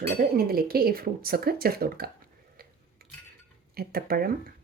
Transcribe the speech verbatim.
എടുത്തിട്ടുള്ളത്. ഇനി ഇതിലേക്ക് ഈ ഫ്രൂട്ട്സൊക്കെ ചേർത്ത് കൊടുക്കാം. ഏത്തപ്പഴം,